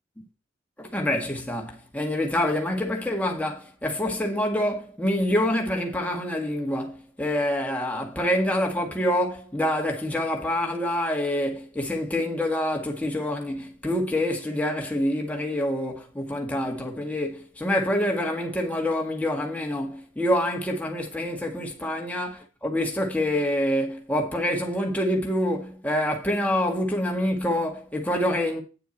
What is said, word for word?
Eh beh, ci sta, è inevitabile, ma anche perché, guarda, è forse il modo migliore per imparare una lingua, eh, apprenderla proprio da, da chi già la parla e, e sentendola tutti i giorni, più che studiare sui libri o, o quant'altro. Quindi, insomma, quello è veramente il modo migliore, almeno io anche per mia esperienza qui in Spagna ho visto che ho appreso molto di più, eh, appena ho avuto un amico ecuadoriano